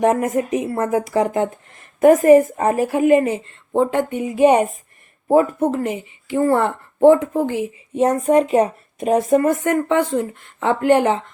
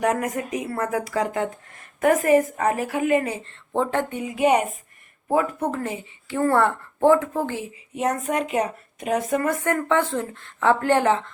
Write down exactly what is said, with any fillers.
धाडण्यासाठी मदत करतात. तसेच आले खाल्ल्याने पोटातील गॅस, पोट फुगणे किंवा पोटफुगी यांसारख्या त्रास समस्यांपासून आपल्याला